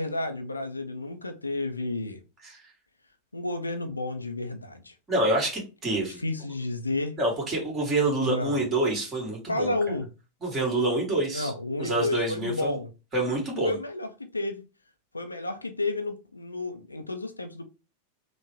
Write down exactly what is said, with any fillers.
Na verdade, o Brasil ele nunca teve um governo bom de verdade. Não, eu acho que teve. Difícil de dizer. Não, porque o governo Lula um e dois foi muito bom, Fala cara. um. O governo Lula um e dois, Não, um nos e anos dois dois foi mil, foi, bom. foi muito Foi o bom. melhor que teve. Foi o melhor que teve no, no- em todos os tempos do